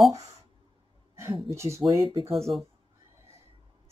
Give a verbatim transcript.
off, which is weird because of